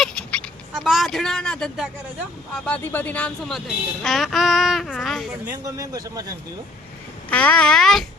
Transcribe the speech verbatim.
આ બાધણાના ધંધા કરે જો આ બાધી બાધી નામ સમાધાન કરે આ આ પણ મેંગો મેંગો સમાધાન કર્યો આ